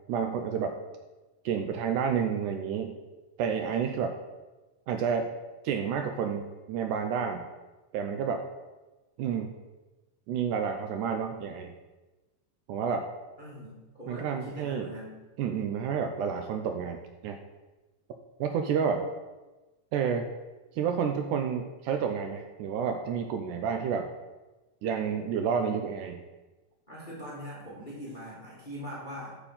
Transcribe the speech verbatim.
บางคนอาจจะแบบเก่งไปทางด้านหนึ่งอะไรอย่างนี้ แต่ เอ ไอ นี่คือแบบอาจจะเก่งมากกว่าคนในบางด้าน แต่มันก็แบบ อืม มีหลายๆความสามารถเนาะ เอ ไอ ผมว่าแบบ อืมผมมันก็ก็คิดอทำให้ ย่างนั้นเหมือนกันอืมอืมมันทำให้แบบหลายๆคนตกงานนะแล้วคุณคิดว่าแบบเออคิดว่าคนทุกคนเขาจะตกงานไหมหรือว่าแบบจะมีกลุ่มไหนบ้างที่แบบยังอยู่รอดในยุค เอ ไอ อ่ะคือตอนเนี้ยผมได้ยินมาหลายที่มากว่า